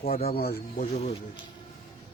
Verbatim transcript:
কদা মাছ বজর